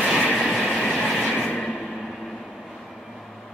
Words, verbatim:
(no speech)